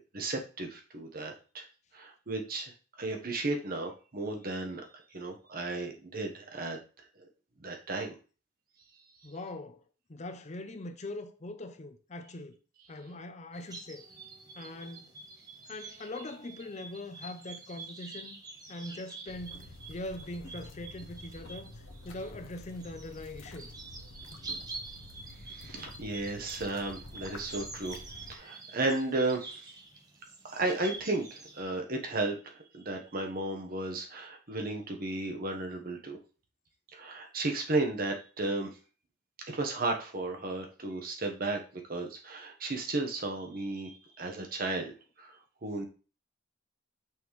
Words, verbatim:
receptive to that, which I appreciate now more than you know I did at that time. Wow, that's really mature of both of you, actually. Um, I, I I should say, and and a lot of people never have that conversation and just spend years being frustrated with each other without addressing the underlying issues. Yes, um, that is so true. And uh, I, I think uh, it helped that my mom was willing to be vulnerable too. She explained that um, it was hard for her to step back because she still saw me as a child who